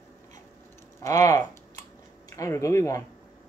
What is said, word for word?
Ah, I'm the gooey one.